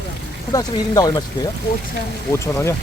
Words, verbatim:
화장실 일 인당 얼마씩 해요? 오천. 오천 원이요?